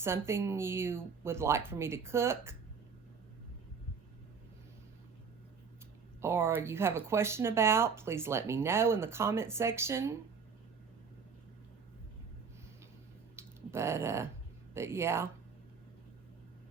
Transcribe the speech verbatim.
something you would like for me to cook, or you have a question about, please let me know in the comment section. But, uh, but yeah.